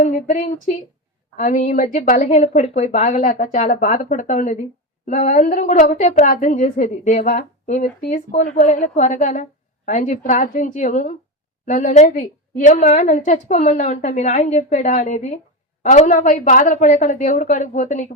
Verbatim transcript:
నిద్రించి ఆమె ఈ మధ్య బలహీన పడిపోయి బాగలేక చాలా బాధపడతా ఉండేది. మేమందరం కూడా ఒకటే ప్రార్థన చేసేది, దేవా ఈమె తీసుకొని పోయినా త్వరగానా అని చెప్పి ప్రార్థించేము. నన్ను అనేది, ఏమ్మా నన్ను చచ్చిపోమన్నా ఉంటా మీ నాయన చెప్పాడా అనేది. అవునా పోయి బాధలు పడే కన్నా దేవుడి కాడికి పోతే నీకు